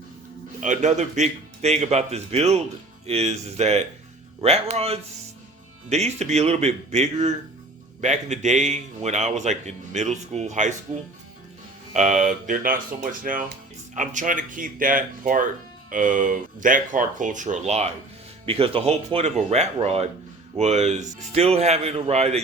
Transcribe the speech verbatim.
another big thing about this build is, is that rat rods, they used to be a little bit bigger back in the day when I was like in middle school, high school. Uh, they're not so much now. I'm trying to keep that part of that car culture alive, because the whole point of a rat rod was still having a ride that